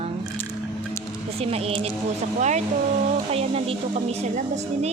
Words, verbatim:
Kasi mainit po sa kwarto. Kaya nandito kami sa labas ni